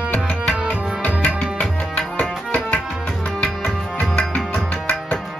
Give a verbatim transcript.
(no speech)